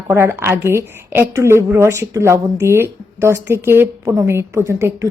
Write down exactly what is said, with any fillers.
করার আগে একটু লেবুর রস একটু লবণ দিয়ে দশ থেকে পনেরো মিনিট পর্যন্ত একটু